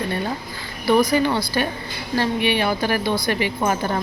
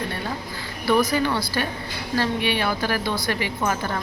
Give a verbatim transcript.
ದೋಸೆನೂ ಅಷ್ಟೇ ನಮಗೆ ಯಾವ ಥರ ದೋಸೆ ಬೇಕೋ ಆ ಥರ